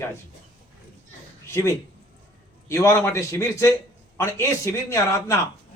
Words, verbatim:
શિબિર યુવાનો માટે શિબિર છે અને એ શિબિરની આરાધના